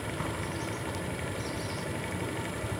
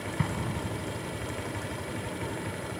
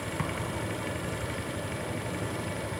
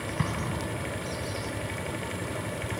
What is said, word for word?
(no speech)